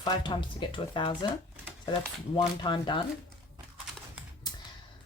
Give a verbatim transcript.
five times to get to a thousand. So that's one time done.